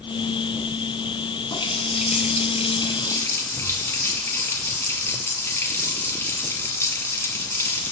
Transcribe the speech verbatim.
(no speech)